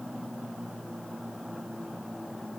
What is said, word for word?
(no speech)